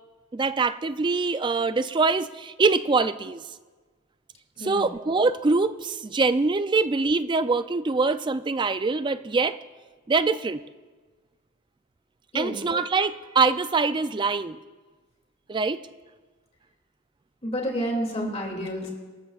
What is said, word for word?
that actively uh, destroys inequalities. So Hmm. both groups genuinely believe they're working towards something ideal, but yet they're different. And it's Hmm. not like either side is lying, right? But again, some ideals